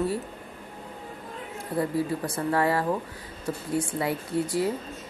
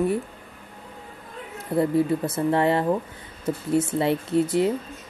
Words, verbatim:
अगर वीडियो पसंद आया हो तो प्लीज़ लाइक कीजिए।